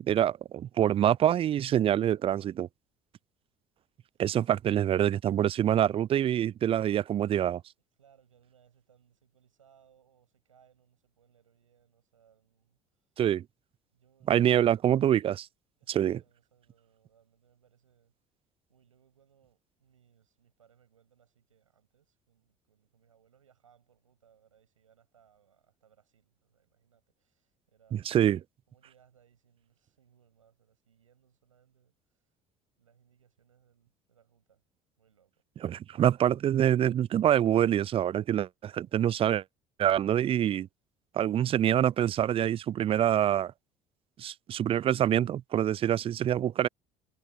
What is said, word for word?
Era por mapas y señales de tránsito. Esos carteles verdes que están por encima de la ruta y te las veías como llegabas. Claro, que algunas veces están desactualizados o se caen o no se pueden leer bien, o sea, Sí, yo hay niebla, ¿cómo te ubicas? Sí, exacto, o sea, realmente me parece muy loco cuando mis, mis padres me cuentan así que antes con, con- con mis abuelos viajaban por ruta, ¿verdad? Y se iban hasta, hasta Brasil, o sea, imagínate, era, sí, ¿cómo llegas hasta ahí sin, sin Google Maps, ¿verdad? Siguiendo solamente las indicaciones del- de la ruta, muy loco. una parte de- del tema de Google y eso ahora que la gente no sabe navegando y algunos se niegan a pensar ya ahí su primera, su su primer pensamiento, por decir así, sería buscar